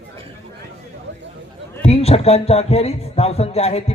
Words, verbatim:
तीन षटकांच्या अखेरीस धावसंख्या आहे ती